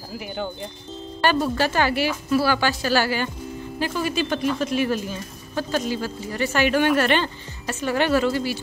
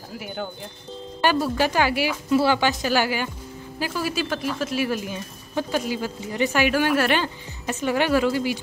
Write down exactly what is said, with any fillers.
अंधेरा हो गया। बुग्गा तो आगे बुआ पास चला गया। देखो कितनी पतली पतली गलियां, बहुत पतली पतली, और ये साइडों में घर है, ऐसा लग रहा है घरों के बीच